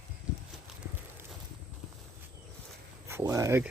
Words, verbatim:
Flag.